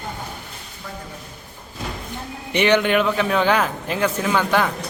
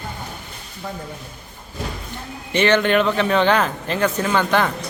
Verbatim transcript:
ನೀವೆಲ್ಲರೂ ಹೇಳ್ಬೇಕಮ್ಮ ಇವಾಗ ಹೆಂಗ ಸಿನಿಮಾ ಅಂತ.